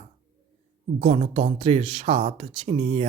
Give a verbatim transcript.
গণতন্ত্রের স্বাদ ছিনিয়ে